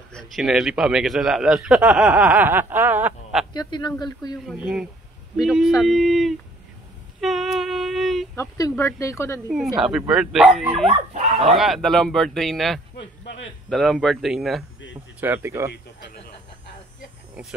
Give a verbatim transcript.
Si Nelly pa may kasalanan. Kaya tinanggal ko yung ano. Binuksan. Tapos yung birthday ko nandito si Happy Alvin. Birthday! Oo nga, dalawang birthday na. Bakit? Dalawang birthday na. Swerte ko.